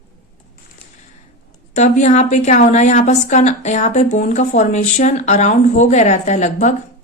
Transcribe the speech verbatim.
तो अब यहाँ पे क्या होना है, यहाँ पर यहाँ पे बोन का फॉर्मेशन अराउंड हो गया रहता है लगभग